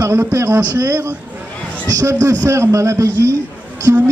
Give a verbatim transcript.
par le père en chair, chef de ferme à l'abbaye, qui ont mis